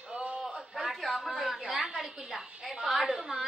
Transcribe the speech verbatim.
ഞാൻ കളിക്കില്ല. പാട്ട്